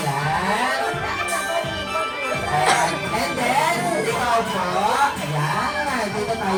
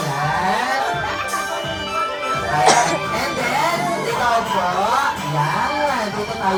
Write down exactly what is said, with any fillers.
Yan. Ayan. And then, ikaw po. Ayan. Dito tayo.